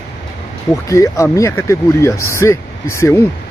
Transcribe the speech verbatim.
porque a minha categoria C e C um